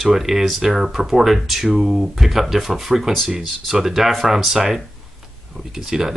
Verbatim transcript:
to it is they're purported to pick up different frequencies. So the diaphragm site, oh, you can see that